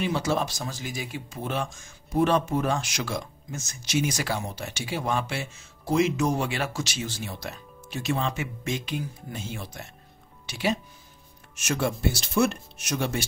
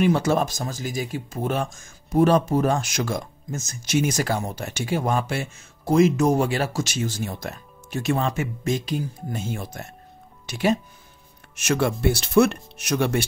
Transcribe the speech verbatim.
मतलब आप समझ लीजिए कि पूरा पूरा पूरा शुगर मीन्स चीनी से काम होता है, ठीक है। वहाँ पे कोई डो वगैरह कुछ यूज़ नहीं होता है क्योंकि वहाँ पे बेकिंग नहीं होता है, ठीक है। Sugar based food, sugar based